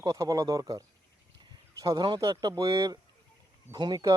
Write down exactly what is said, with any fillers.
কথা বলা দরকার। সাধারণত একটা বইয়ের ভূমিকা